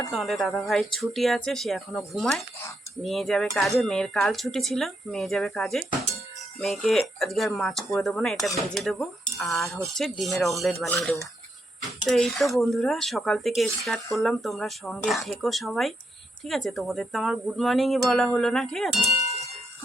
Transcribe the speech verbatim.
তোমাদের দাদাভাইয়ের ছুটি আছে, সে এখনও ঘুমায়, নিয়ে যাবে কাজে। মেয়ের কাল ছুটি ছিল, মেয়ে যাবে কাজে। মেয়েকে আজকে আর মাছ করে দেবো না, এটা ভেজে দেবো আর হচ্ছে ডিমের অমলেট বানিয়ে দেবো। তো এই তো বন্ধুরা সকাল থেকে স্টার্ট করলাম, তোমরা সঙ্গে থেকো সবাই, ঠিক আছে। তোমাদের তো আমার গুড মর্নিংই বলা হলো না, ঠিক আছে।